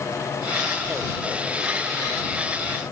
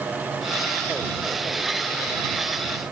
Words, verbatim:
(no speech)